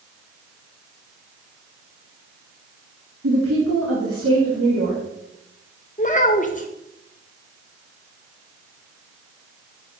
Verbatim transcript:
To the people of the state of New York. Mouse!